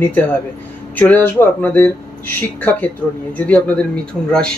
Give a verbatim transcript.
নিতে হবে। চলে আসবো আপনাদের শিক্ষা ক্ষেত্র নিয়ে। যদি আপনাদের মিথুন রাশি